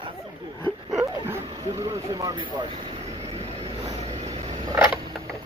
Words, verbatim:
That's some good. See if we go to Tim R V Park.